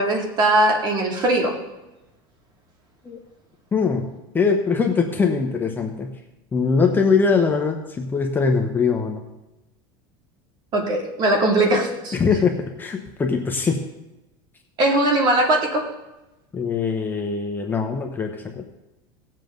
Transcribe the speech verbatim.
está en el frío? Hmm, qué pregunta tan interesante. No tengo idea, la verdad, si puede estar en el frío o no. Ok, me la complica. Un poquito, sí. ¿Es un animal acuático? Eh, no, no creo que sea.